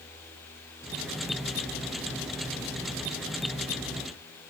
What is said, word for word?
(no speech)